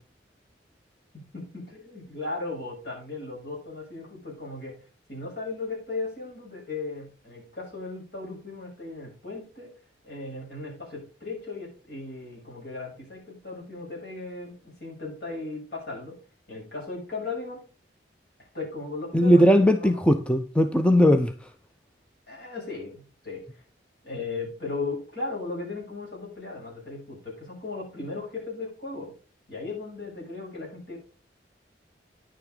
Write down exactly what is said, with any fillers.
Claro, vos también los dos son así de justos, como que si no sabes lo que estáis haciendo, te- eh, en el caso del Taurus Primo estáis en el puente, eh, en un espacio estrecho y, es- y como que garantizáis que el Taurus Primo te pegue si intentáis pasarlo. Y en el caso del Capra Primo, estáis como con los Es perros. literalmente injusto, no hay por dónde verlo. Eh, sí, sí. Eh, pero claro, lo que tienen como esas dos peleas, además de ser injustos, es que son como los primeros jefes del juego. Y ahí es donde te creo que la gente